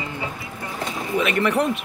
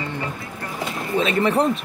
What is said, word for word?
Hoe denk je mijn grond?